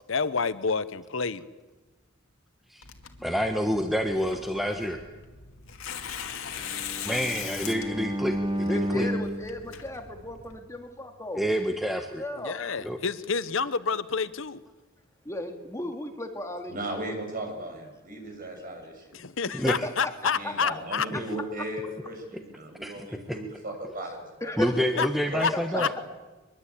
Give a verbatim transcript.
That white boy can play. Man, I didn't know who his daddy was till last year. Man, it didn't, it didn't click. It didn't click. Ed, Ed McCaffrey, boy from the Denver Broncos. Ed McCaffrey. Yeah, yeah. His his younger brother played too. Yeah, who, who he played for Ali? Nah, we ain't gonna talk about him. Leave his ass out of this shit. I'm gonna do Ed first. We're gonna leave the fuck up out of it. Luke gave Banks like that?